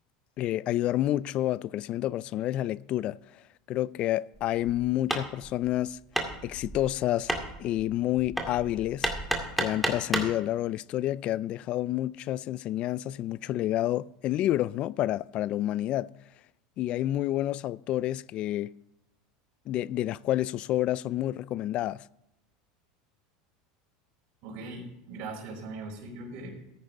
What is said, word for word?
eh, ayudar mucho a tu crecimiento personal es la lectura. Creo que hay muchas personas exitosas y muy hábiles que han trascendido a lo largo de la historia, que han dejado muchas enseñanzas y mucho legado en libros, ¿no? Para, para la humanidad. Y hay muy buenos autores que, de, de las cuales sus obras son muy recomendadas. Ok, gracias amigo. Sí, creo que